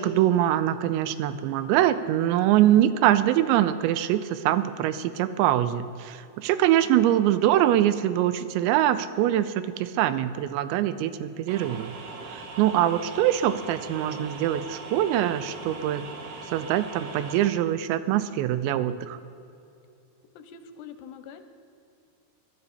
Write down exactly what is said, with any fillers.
дома, она, конечно, помогает, но не каждый ребенок решится сам попросить о паузе. Вообще, конечно, было бы здорово, если бы учителя в школе все-таки сами предлагали детям перерывы. Ну, а вот что еще, кстати, можно сделать в школе, чтобы создать там поддерживающую атмосферу для отдыха? Вообще в школе помогает?